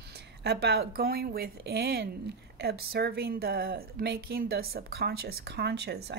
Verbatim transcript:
about going within, observing the, making the subconscious conscious.